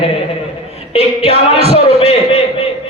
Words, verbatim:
एक क्या स्वरूप है